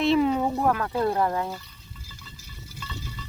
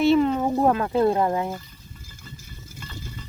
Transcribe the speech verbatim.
Im gua make wiraganya.